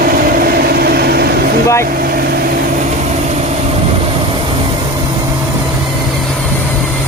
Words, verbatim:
Bye.